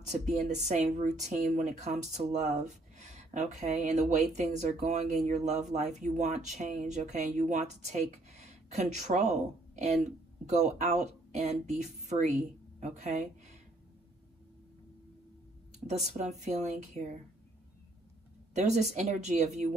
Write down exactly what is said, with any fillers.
to be in the same routine when it comes to love. Okay, and the way things are going in your love life, you want change, okay? You want to take control and go out and be free, okay? That's what I'm feeling here. There's this energy of you